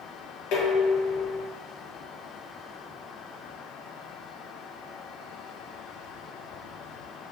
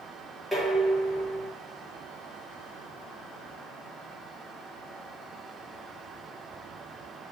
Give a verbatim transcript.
(no speech)